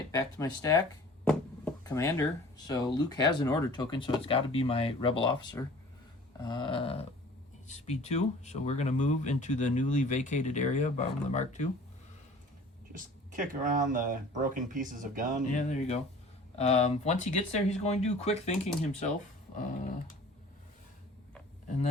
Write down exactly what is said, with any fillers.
Back to my stack. Commander. So Luke has an order token, so it's got to be my Rebel officer. Uh, speed two. So we're going to move into the newly vacated area by the Mark two. Just kick around the broken pieces of gun. Yeah, there you go. Um, once he gets there, he's going to do quick thinking himself. Uh,